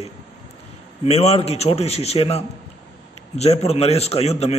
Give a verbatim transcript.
मेवाड़ की छोटी सी सेना जयपुर नरेश का युद्ध में